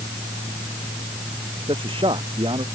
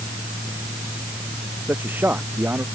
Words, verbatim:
Such a shock, the Honorable